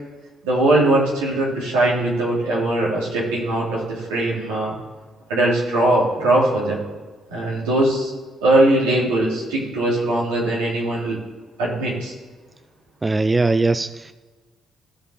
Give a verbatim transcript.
The world wants children to shine without ever uh, stepping out of the frame uh, adults draw draw for them, and those early labels stick to us longer than anyone admits. Uh, yeah, yes.